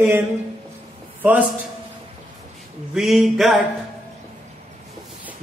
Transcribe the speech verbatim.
In first we get